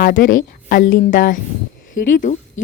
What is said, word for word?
ಆದರೆ ಅಲ್ಲಿಂದ ಹಿಡಿದು